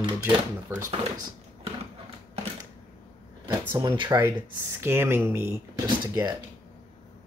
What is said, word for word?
legit in the first place. That someone tried scamming me just to get.